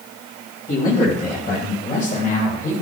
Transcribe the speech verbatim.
He lingered at that, but in less than an hour, he